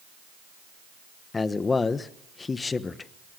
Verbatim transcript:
As it was, he shivered.